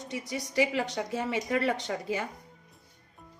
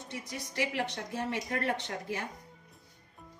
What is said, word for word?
गोष्टीची स्टेप लक्षात घ्या, मेथड लक्षात घ्या.